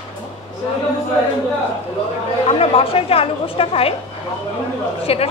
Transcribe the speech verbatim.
আমরা বাসায় যে আলু গোশটা খাই সেটা